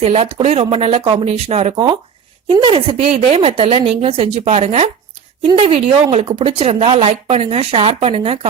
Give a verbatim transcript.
எல்லாத்துக்கூடயும் ரொம்ப நல்ல காம்பினேஷனா இருக்கும். இந்த ரெசிபியை இதே மெத்தட்ல நீங்களும் செஞ்சு பாருங்க. இந்த வீடியோ உங்களுக்கு பிடிச்சிருந்தா லைக் பண்ணுங்க, ஷேர் பண்ணுங்க.